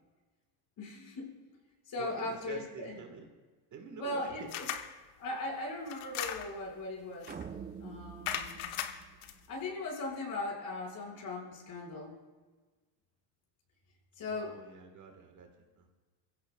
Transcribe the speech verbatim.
So What is after, chesting? Let me, let me know. well, it's, it's I, I I don't remember very well what, what it was. Um, I think it was something about uh, some Trump scandal. So Oh, yeah, I got it. I got you.